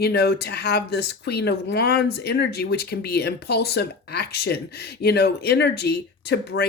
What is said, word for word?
you know, to have this Queen of Wands energy, which can be impulsive action, you know, energy to break